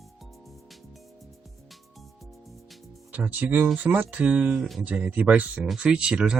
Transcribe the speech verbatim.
자, 지금 스마트 이제 디바이스 스위치를